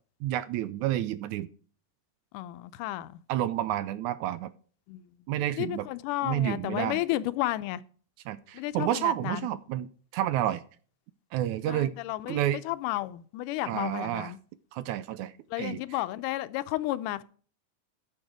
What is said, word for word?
อยากดื่มก็เลยหยิบมาดื่มอ๋อค่ะอารมณ์ประมาณนั้นมากกว่าแบบอืมไม่ได้ถึนี่งแบบเป็นคนชอบไม่ไงแต่ดื่มไม่ได้ว่าไม่ได้ดื่มทุกวันไงใช่ไม่ได้ชอบผมก็ชอบผมก็ขนาดนั้นชอบมันถ้ามันอร่อยเออก็ใช่เลยแต่เราไม่เลยไม่ชอบเมาไม่ได้อยากอ่เมาขนาดนั้นาเข้าใจเข้าใจแล้วไอ้อย่างที่บอกกันได้ได้ข้อมูลมา